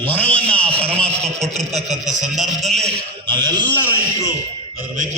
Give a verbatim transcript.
ವರವನ್ನ ಆ ಪರಮಾತ್ಮ ಕೊಟ್ಟಿರ್ತಕ್ಕಂಥ ಸಂದರ್ಭದಲ್ಲಿ ನಾವೆಲ್ಲ ರೈತರು ಅದ್ರ ಬಗ್ಗೆ